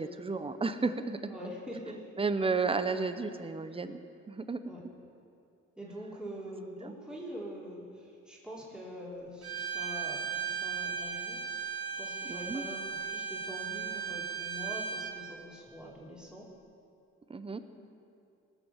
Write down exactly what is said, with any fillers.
Il y a toujours, hein. Même, heu, à l'âge adulte, hein, ils reviennent. Ouais et donc heu, C'est bien. donc oui, heu, je pense que ce sera ce sera ma vie. Je pense que j'aurai quand Mmh mh. même plus de temps libre pour moi parce que les enfants seront adolescents. Mmh mh.